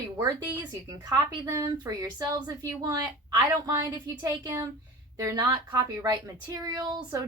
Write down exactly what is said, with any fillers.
Word these, you can copy them for yourselves if you want. I don't mind if you take them. They're not copyright material, so